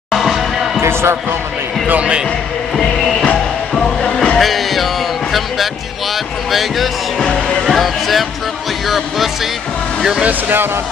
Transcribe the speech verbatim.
Okay, start filming me. Film me. Hey, uh, coming back to you live from Vegas. Um, Sam Tripoli, you're a pussy. You're missing out on